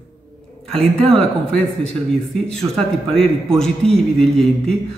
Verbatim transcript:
All'interno della conferenza dei servizi ci sono stati pareri positivi degli enti